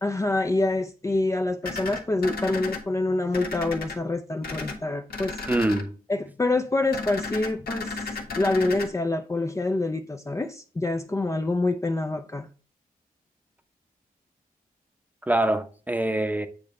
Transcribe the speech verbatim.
Ajá, y a, es- y a las personas pues también les ponen una multa o los arrestan por estar, pues, Mm, eh, pero es por esparcir pues la violencia, la apología del delito, ¿sabes? Ya es como algo muy penado acá. claro. Eh,